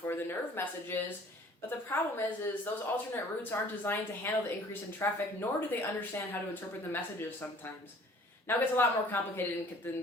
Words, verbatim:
for the nerve messages. But the problem is, is those alternate routes aren't designed to handle the increase in traffic, nor do they understand how to interpret the messages sometimes. Now it gets a lot more complicated than